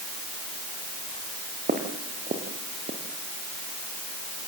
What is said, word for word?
(no speech)